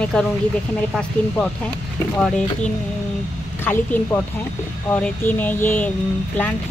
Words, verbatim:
मैं करूँगी। देखिए मेरे पास तीन पॉट हैं और तीन खाली तीन पॉट हैं और तीन ये प्लांट